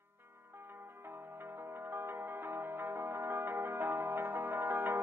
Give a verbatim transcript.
(no speech)